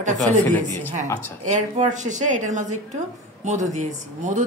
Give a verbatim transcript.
ওটা ফেলে দিয়েছি। হ্যাঁ, এরপর শেষে এটার মাঝে একটু মধু দিয়েছি। মধু